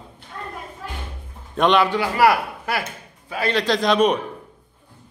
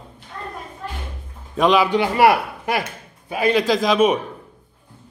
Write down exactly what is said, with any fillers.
يلا عبد الرحمن، ها فأين تذهبون؟